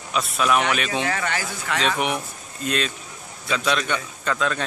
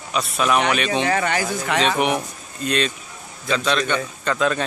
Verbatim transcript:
अस्सलाम वालेकुम। देखो ये कतर का कतर का